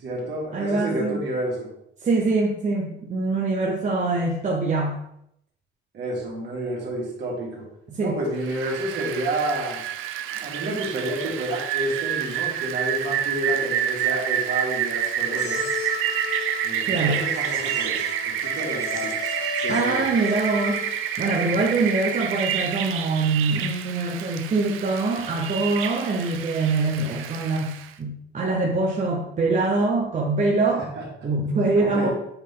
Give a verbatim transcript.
¿cierto? Ahí Ese va, sería tu sí. universo. Sí, sí, sí. Un universo de distopia. Eso, un universo distópico. No, pues Sí. mi universo sería, a mí me gustaría que fuera este mismo, que nadie más pudiera tener esa, esa habilidad, solo yo. Eh, me Claro. parece famoso por eso, es súper letal, siento yo. Ah, mira vos. Bueno, pero igual tu universo puede ser como un universo distinto a todo, en el que con las alas de pollo pelado, con pelo, pudiéramos